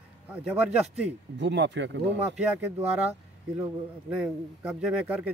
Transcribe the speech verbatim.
जबरदस्ती भू माफिया के भू माफिया के द्वारा ये लोग अपने कब्जे में करके